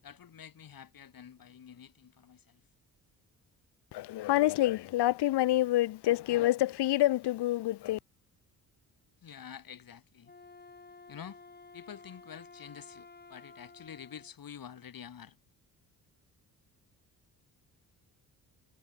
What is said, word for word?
That would make me happier than buying anything for myself. Honestly, lottery money would just give us the freedom to do good things. Yeah, exactly. You know, people think wealth changes you, but it actually reveals who you already are.